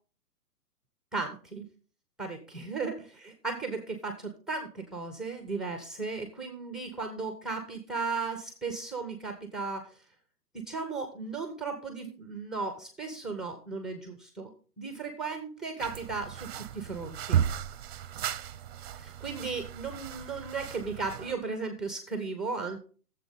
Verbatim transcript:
Tanti, parecchi. Anche perché faccio tante cose diverse e quindi quando capita spesso mi capita, diciamo non troppo di no, spesso no, non è giusto. Di frequente capita su tutti i fronti. Quindi non non è che mi capi io per esempio scrivo an